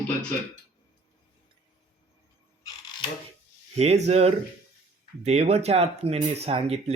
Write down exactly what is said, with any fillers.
हे जर देवच्या आत्म्याने सांगितले